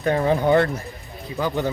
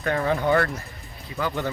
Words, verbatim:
Trying to run hard and keep up with him.